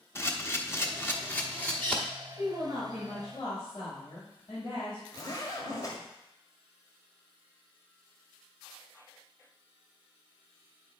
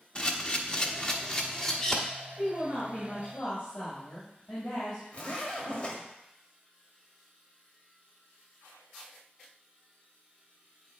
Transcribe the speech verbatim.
He will not be much loss, sire, and as...